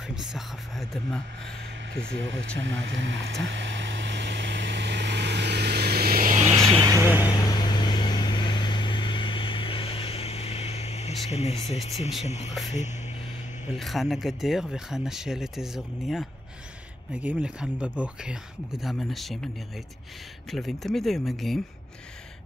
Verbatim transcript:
עם סחף האדמה, כי זה יורד שם עד למטה. מה שיקרה, יש כאן איזה עצים שמוקפים, ולכאן הגדר וכאן השלט אזור בנייה. מגיעים לכאן בבוקר, מוקדם אנשים, אני ראיתי. כלבים תמיד היו מגיעים,